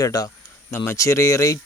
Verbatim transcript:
കേട്ടോ. நம்ம ചെറിയ റേറ്റ്